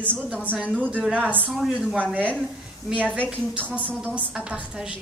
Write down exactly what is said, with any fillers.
les autres dans un au-delà sans lieu de moi-même, mais avec une transcendance à partager.